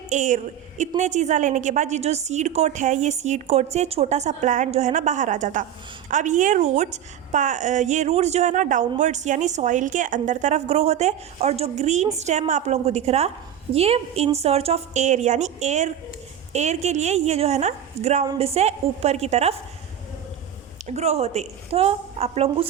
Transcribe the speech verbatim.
Air. इतने चीज़ें लेने के बाद ये जो सीड कोट है, ये सीड कोट से छोटा सा प्लांट जो है ना बाहर आ जाता। अब ये रूट्स ये रूट्स जो है ना डाउनवर्ड्स यानी सॉइल के अंदर तरफ ग्रो होते हैं, और जो ग्रीन स्टेम आप लोगों को दिख रहा ये इन सर्च ऑफ एयर यानी एयर एयर के लिए ये जो है ना ग्राउंड से ऊपर की तरफ ग्रो होते। तो आप लोगों को